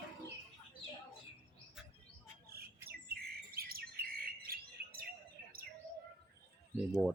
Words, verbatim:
นี่โบสถ์